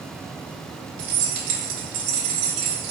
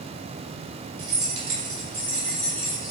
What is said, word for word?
(no speech)